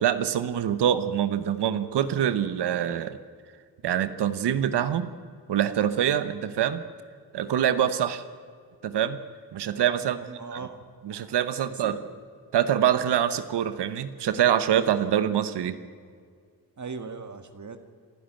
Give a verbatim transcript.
لا بس هم مش بطاقة، هم من هم من كتر ال يعني التنظيم بتاعهم والاحترافية، انت فاهم. كل لعيب واقف صح، انت فاهم. مش هتلاقي مثلا اه. مش هتلاقي مثلا تلاتة أربعة داخلين على نفس الكورة، فاهمني؟ مش هتلاقي العشوائية بتاعت الدوري المصري دي. ايوه ايوه عشوائيات.